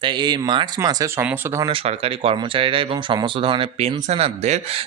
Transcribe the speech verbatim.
তাই এই মার্চ মাসে সমস্ত ধরনের সরকারি কর্মচারীরা এবং সমস্ত ধরনের পেনশনারদের